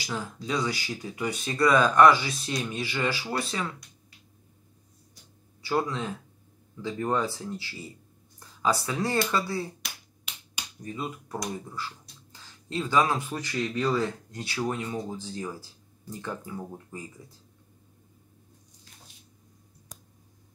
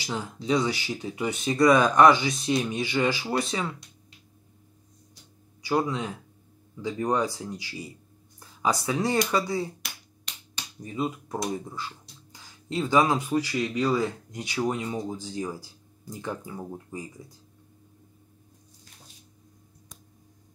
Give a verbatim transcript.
для защиты. То есть играя аш же семь и же эйч восемь, черные добиваются ничьей. Остальные ходы ведут к проигрышу. И в данном случае белые ничего не могут сделать. Никак не могут выиграть.